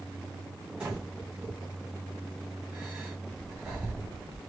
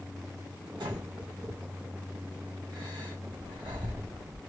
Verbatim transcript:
(no speech)